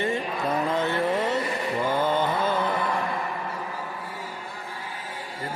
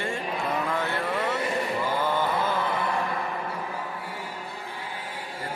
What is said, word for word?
प्राणाय